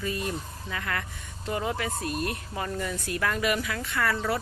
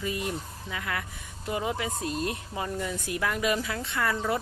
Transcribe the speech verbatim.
ครีมนะคะตัวรถเป็นสีบอลเงินสีบางเดิมทั้งคันรถ